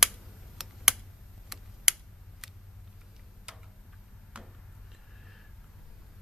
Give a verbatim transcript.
(no speech)